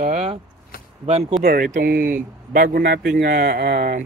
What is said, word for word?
Sa Vancouver, itong bago nating uh, uh,